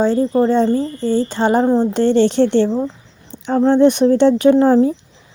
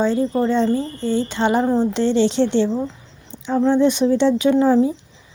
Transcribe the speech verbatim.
তৈরি করে আমি এই থালার মধ্যে রেখে দেব। আপনাদের সুবিধার জন্য আমি